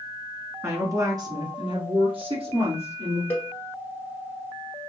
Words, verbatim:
I am a blacksmith and have worked six months in the